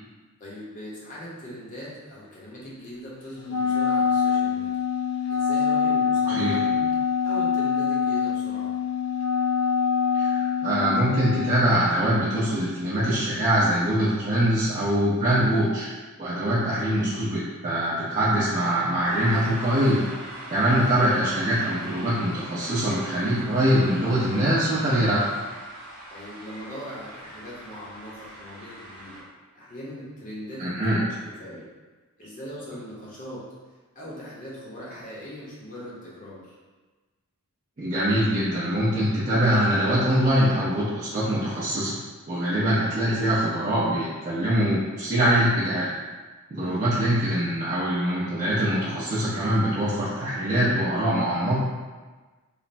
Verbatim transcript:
طيب ساعات الترندات أو الكلمات الجديدة بتظهر بسرعة على السوشيال ميديا، إزاي أواكب صحيح. المستخدمين أو الترندات الجديدة بسرعة؟ آه، ممكن تتابع أدوات بترصد الكلمات الشائعة زي جوجل ترندز أو براند ووتش، وأدوات تحليل النصوص بت آه، بتحدث مع معاييرها تلقائيا. كمان متابعة هاشتاجات أو جروبات متخصصة بتخليك قريب من لغة الناس وتغييراتها. طيب لما أدور على تحليلات معمقة في المواضيع الجديدة، أحيانا الترندات ما مهم. بتجيبش تفاعل، إزاي أوصل لنقاشات أو تحليلات خبراء حقيقية مش مجرد تكرار؟ جميل جدا، ممكن تتابع ندوات أونلاين أو بودكاستات متخصصة، وغالبا هتلاقي فيها خبراء بيتكلموا تفصيل عن الاتجاهات. مم. جروبات لينكدإن أو المنتديات المتخصصة كمان بتوفر تحليلات وآراء معمقة.